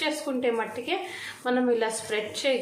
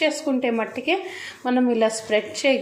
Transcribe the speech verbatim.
చేసుకుంటే మట్టికి మనం ఇలా స్ప్రెడ్ చే